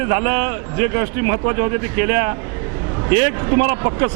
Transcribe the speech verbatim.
झालं, जे गोष्टी महत्त्वाच्या होत्या ते केल्या. एक तुम्हाला पक्क